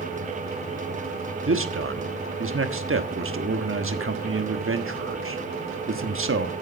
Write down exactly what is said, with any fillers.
This done, his next step was to organize a company of adventurers, with himself